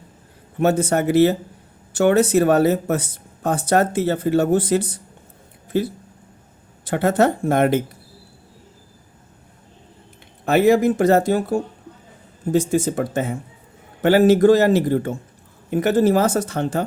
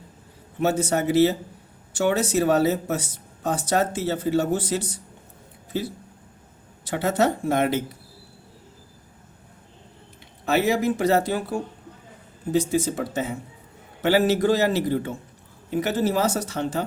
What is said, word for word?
भूमध्य सागरीय, चौड़े सिर वाले पाश्चात्य या फिर लघु शीर्ष। फिर छठा था नार्डिक। आइए अब इन प्रजातियों को विस्तृत से पढ़ते हैं। पहला निग्रो या निग्रिटो, इनका जो निवास स्थान था